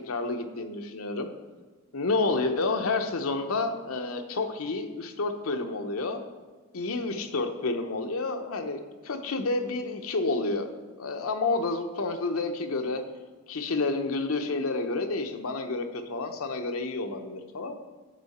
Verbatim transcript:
tekrarlı gittiğini düşünüyorum. Ne oluyor? Her sezonda e, çok iyi üç dört bölüm oluyor. İyi üç dört bölüm oluyor. Hani kötü de bir iki oluyor. E, ama o da sonuçta zevke göre, kişilerin güldüğü şeylere göre değişir. Bana göre kötü olan sana göre iyi olabilir falan.